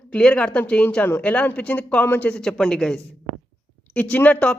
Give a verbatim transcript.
క్లియర్గా అర్థం చేయించాను. ఎలా అనిపించింది కామెంట్ చేసి చెప్పండి గైస్. ఈ చిన్న టాపిక్